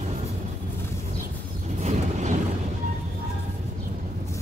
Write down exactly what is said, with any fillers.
(no speech)